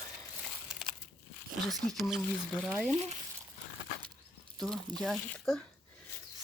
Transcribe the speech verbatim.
Вже скільки ми її збираємо, то ягідка